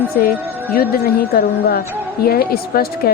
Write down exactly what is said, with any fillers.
से युद्ध नहीं करूँगा, यह स्पष्ट